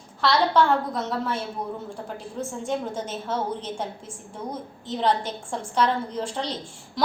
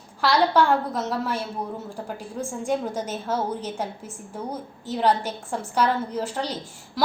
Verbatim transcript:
ಹಾಲಪ್ಪ ಹಾಗೂ ಗಂಗಮ್ಮ ಎಂಬುವರು ಮೃತಪಟ್ಟಿದ್ದರು. ಸಂಜೆ ಮೃತದೇಹ ಊರಿಗೆ ತಲುಪಿಸಿದ್ದವು. ಇವರ ಅಂತ್ಯ ಸಂಸ್ಕಾರ ಮುಗಿಯುವಷ್ಟರಲ್ಲಿ